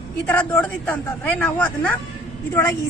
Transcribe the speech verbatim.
ಈ ತರ ದೊಡ್ಡದಿತ್ತು ಅಂತಂದ್ರೆ ನಾವು ಅದನ್ನ ಇದ್ರೊಳಗೆ